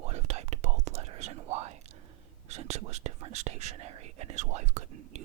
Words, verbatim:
would have typed both letters in Y, since it was different stationery and his wife couldn't